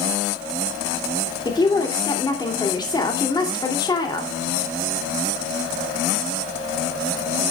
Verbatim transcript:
If you will accept nothing for yourself, you must for the child.